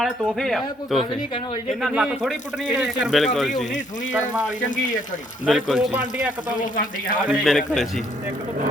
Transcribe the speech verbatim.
ਵਾਲੇ ਤੋਹਫੇ ਆ ਤੋਹਫੇ ਨਹੀਂ ਕਹਿਣਾ ਇਹਨਾਂ ਲੱਤ ਥੋੜੀ ਪੁੱਟਣੀ ਹੈ ਬਿਲਕੁਲ ਜੀ ਕਰਮਾਂ ਵਾਲੀ ਚੰਗੀ ਹੈ ਥੋੜੀ ਬਿਲਕੁਲ ਜੀ ਦੋ ਬਾਂਡੀਆਂ ਇੱਕ ਤੋਂ ਬਾਂਡੀਆਂ ਬਿਲਕੁਲ ਜੀ ਇੱਕ ਤੋਂ